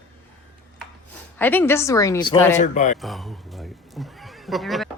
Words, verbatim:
I think this is where you need Sponsored to cut it. Sponsored by... Oh, light.